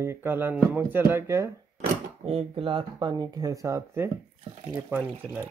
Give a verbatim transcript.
ये काला नमक चला गया, एक गिलास पानी के हिसाब से ये पानी चला गया।